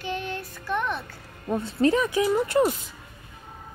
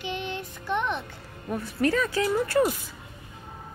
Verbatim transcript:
¿Qué es Coke? Pues mira, aquí hay muchos.